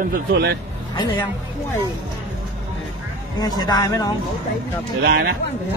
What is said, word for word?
สุดๆเลยหายเหนื่อยยังไม่งั้นเสียดายไหมน้องเสียดายนะ